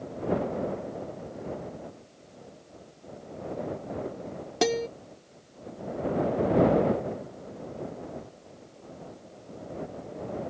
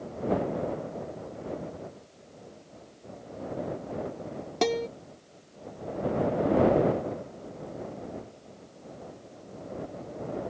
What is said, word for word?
(no speech)